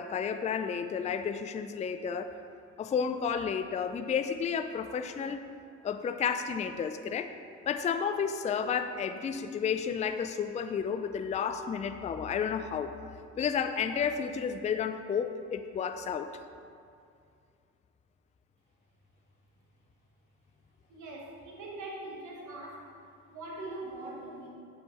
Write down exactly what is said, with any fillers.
career plan later, life decisions later, a phone call later. We basically are professional uh, procrastinators, correct? But somehow we survive every situation like a superhero with a last minute power. I don't know how. Because our entire future is built on hope it works out. Yes, even when teachers ask, what do you want to be?